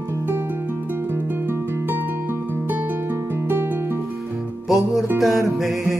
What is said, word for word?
Portarme